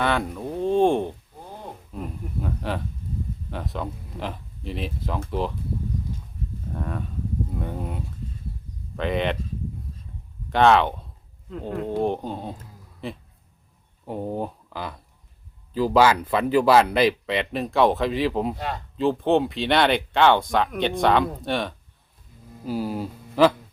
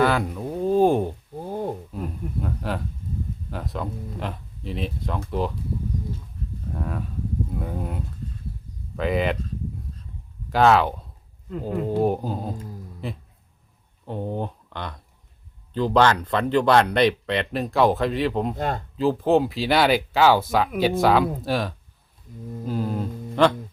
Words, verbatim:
อ่านโอ้โอ้อืมอ่าอ่าสองอ่าอยู่นี่สองตัวอ่าหนึ่งแปดเก้าโอ้โอ้นี่โอ้อ่าอยู่บ้านฝันอยู่บ้านได้แปดหนึ่งเก้าครับที่ผมอยู่พุ่มผีหน้าได้เก้าสะเจ็ดสามเอออืมฮะ